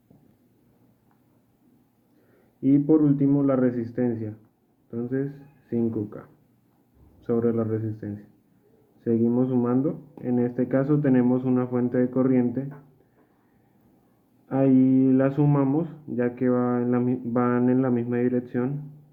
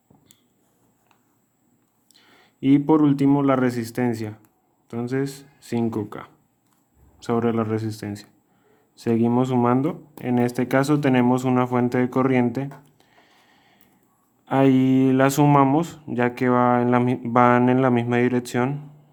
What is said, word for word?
Y por último la resistencia, entonces cinco K sobre la resistencia. Seguimos sumando, en este caso tenemos una fuente de corriente, ahí la sumamos ya que va en la, van en la misma dirección,